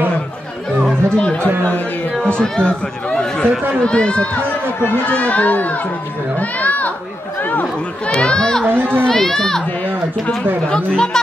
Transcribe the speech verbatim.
네, 사진 요청하실 분 셀카 모드에서 타임만큼 해제하고 요청해주세요. 네, 타임을 해제하고 요청해주세요. 조금 더 많은